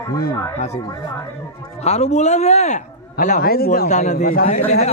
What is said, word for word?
હમ સારું બોલે છે. અલા હું બોલતા નથી.